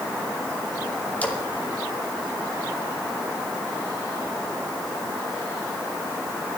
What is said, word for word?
(no speech)